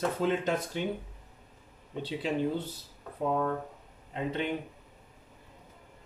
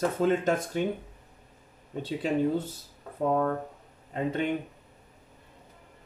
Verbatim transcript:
It's a fully touch screen which you can use for entering